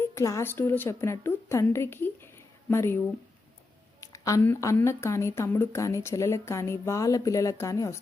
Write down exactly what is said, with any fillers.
Class టూలో చెప్పినట్టు తండ్రికి మరియు అన్ అన్నకు కానీ తమ్ముడికి కానీ చెల్లెలకు కానీ వాళ్ళ పిల్లలకు కానీ వస్తుంది.